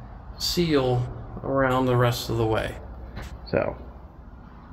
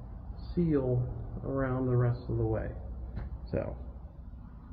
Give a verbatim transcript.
seal around the rest of the way. So